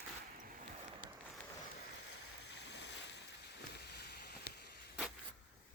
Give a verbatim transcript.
(no speech)